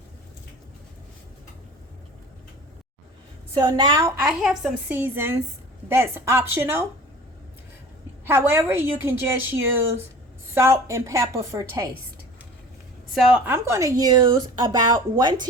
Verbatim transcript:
So now I have some seasons that's optional. However, you can just use salt and pepper for taste. So I'm going to use about one teaspoon